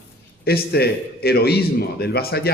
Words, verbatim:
Este heroísmo del vasallaje